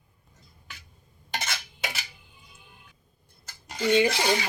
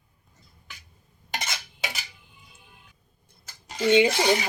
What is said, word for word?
নেড়ে চেড়ে